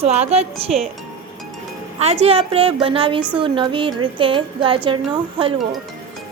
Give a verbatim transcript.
સ્વાગત છે। આજે આપણે બનાવીશું નવી રીતે ગાજરનો હલવો।